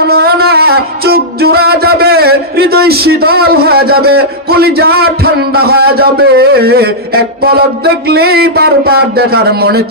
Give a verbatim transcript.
চোখ জোড়া যাবে, হৃদয় শীতল হয়ে যাবে, কলিজা ঠান্ডা হয়ে যাবে। এক পলক দেখলেই বারবার দেখার মনে